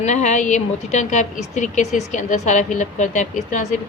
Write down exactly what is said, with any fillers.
है ये मोती टंग का आप इस तरीके से इसके अंदर सारा फिलअप करते हैं। आप इस तरह से भी